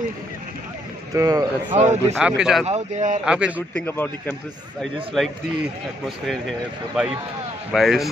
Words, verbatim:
So आपके साथ आपके good thing about the campus, I just like the atmosphere here, the vibe. Vibes.